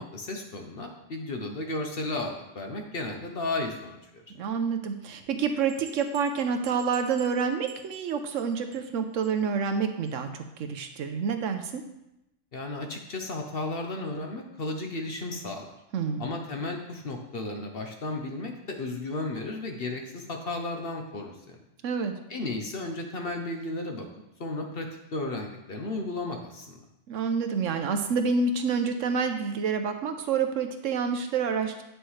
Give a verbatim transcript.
ses tonuna, videoda da görsele ağırlık vermek genelde daha iyi sonuç verir. Anladım. Peki pratik yaparken hatalardan öğrenmek mi yoksa önce püf noktalarını öğrenmek mi daha çok geliştirir? Ne dersin? Yani açıkçası hatalardan öğrenmek kalıcı gelişim sağlar. Hımm. Ama temel püf noktalarını baştan bilmek de özgüven verir ve gereksiz hatalardan korur seni. Evet. En iyisi önce temel bilgilere bakıp sonra pratikte öğrendiklerini uygulamak aslında. Anladım. Yani, aslında benim için önce temel bilgilere bakmak, sonra pratikte yanlışları araştırıp